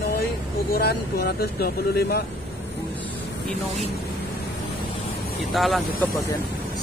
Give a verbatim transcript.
Ukuran dua ratus dua puluh lima. Inoin. Kita lanjut ke bagian